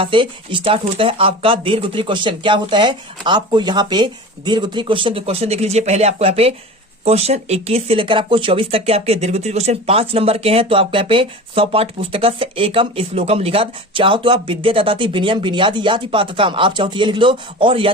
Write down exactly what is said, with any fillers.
से स्टार्ट होता है आपका दीर्घ उत्तरीय क्वेश्चन। क्या होता है आपको यहाँ पे दीर्घ उत्तरीय क्वेश्चन के क्वेश्चन देख लीजिए। पहले आपको यहाँ पे क्वेश्चन इक्कीस से लेकर आपको चौबीस तक के आपके दीर्घ उत्तरीय क्वेश्चन पांच नंबर के हैं। तो आपको यहाँ पे सौ पाठ पुस्तकस्य एकम श्लोकम लिखा, चाहो तो आप विद्या ददाति विनयम विनयादि याति पात्रताम, आप चाहो तो ये लिख लो, और